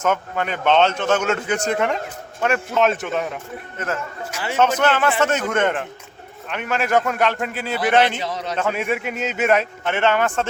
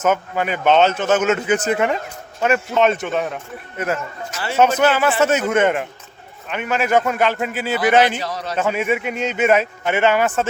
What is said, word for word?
সব মানে বাওয়াল চোদাগুলো ঢুকেছি এখানে, মানে বাওয়াল চোদা এরা। এই দেখো সবসময় আমার সাথেই ঘুরে এরা। আমি মানে যখন গার্লফ্রেন্ডকে নিয়ে বেরাইনি তখন এদেরকে নিয়েই বেরাই, আর এরা আমার সাথে